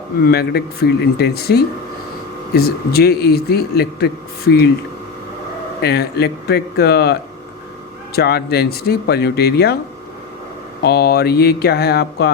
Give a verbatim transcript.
magnetic field intensity is J is the electric field uh, electric uh, charge density per unit area, और ये क्या है आपका